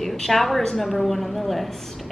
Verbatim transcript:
Shower is number one on the list.